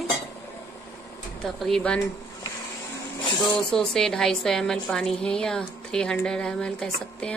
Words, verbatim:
तकरीबन दो सौ से ढाई सौ एम एल पानी है, या तीन सौ एम एल कह सकते हैं।